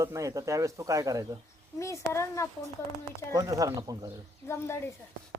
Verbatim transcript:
नाही तर त्यावेळेस तू काय करायचं? मी सरांना फोन करून विचारायचं. कोणत्या सरांना फोन करायचं? जमदाडे सर.